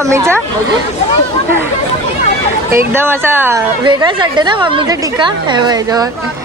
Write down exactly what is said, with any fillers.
मम्मीचा एकदम असा वेगळाच वाटते ना मम्मीचा टीका.